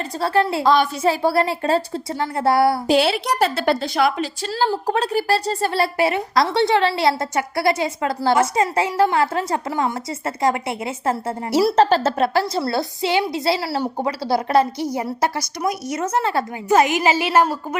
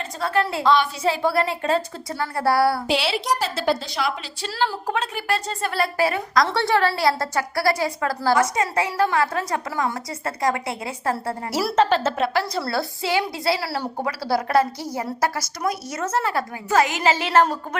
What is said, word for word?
తెరుచుకోకండి. Office అయిపోగానే ఇక్కడే వచ్చి కూర్చున్నాను కదా. పేరుకే పెద్ద పెద్ద షాపులు, చిన్న ముక్కుపడికి రిపేర్ చేసి ఇవ్వలేకపోయారు. అంకుల్ చూడండి ఎంత చక్కగా చేసి పడుతున్నారు. ఫస్ట్ ఎంత అయిందో మాత్రం చెప్పను, మా అమ్మ చూస్తుంది కాబట్టి ఎగరేస్తుంది. ఇంత పెద్ద ప్రపంచంలో సేమ్ డిజైన్ ఉన్న ముక్కుపడికి దొరకడానికి ఎంత కష్టమో ఈ రోజే నాకు అర్థమైంది. ఫైనల్లీ నా ముక్కుపడి